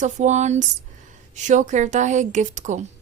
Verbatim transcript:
Of wands show करता है gift को।